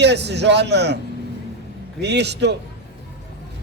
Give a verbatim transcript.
Joanã, Cristo